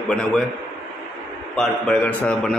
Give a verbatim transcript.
बना हुआ है, पार्क बर्गर सा बना